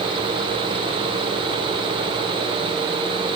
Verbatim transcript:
(no speech)